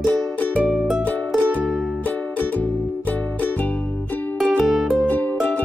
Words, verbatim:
(no speech)